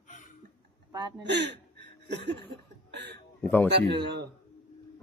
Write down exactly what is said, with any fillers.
你帮我记。